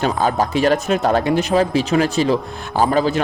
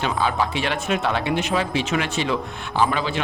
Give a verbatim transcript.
আর বাকি যারা ছিল তারা কিন্তু সবাই পিছনে ছিল। আমরা বলছিলাম